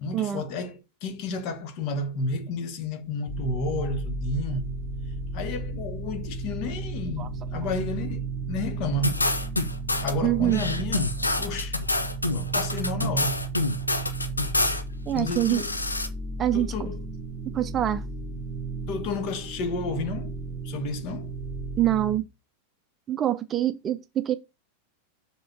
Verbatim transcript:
Muito Hum. forte. Aí quem, quem já está acostumado a comer comida assim, né, com muito óleo, tudinho, aí o, o intestino nem, Nossa, a barriga nem, nem reclama. Agora, quando é Uhum. a minha, poxa, eu passei mal na hora. É, Não sei aqui a se gente, tu, a tu, gente co- tu, pode falar. tu, tu nunca chegou a ouvir, não? Sobre isso, não? Não. Igual, fiquei, eu fiquei